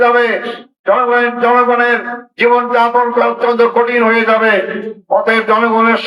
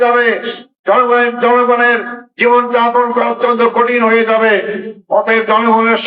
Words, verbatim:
যাবে, জনগণের জনগণের জীবন যাপন করা অত্যন্ত কঠিন হয়ে যাবে। অতএব জনগণের